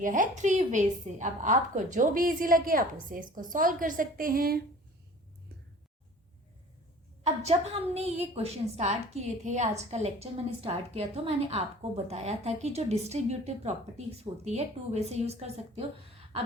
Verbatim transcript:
यह है three ways से। अब आपको जो भी इजी लगे आप उसे इसको सॉल्व कर सकते हैं। अब जब हमने ये क्वेश्चन स्टार्ट किए थे, आज का लेक्चर मैंने स्टार्ट किया तो मैंने आपको बताया था कि जो डिस्ट्रीब्यूटिव प्रॉपर्टीज होती है टू वे से यूज़ कर सकते हो। अब